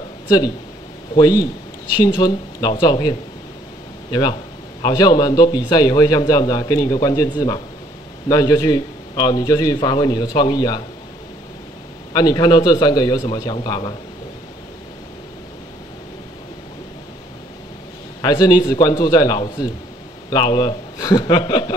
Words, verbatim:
这里回忆青春老照片，有没有？好像我们很多比赛也会像这样子啊，给你一个关键字嘛，那你就去啊、哦，你就去发挥你的创意啊。啊，你看到这三个有什么想法吗？还是你只关注在老字，老了？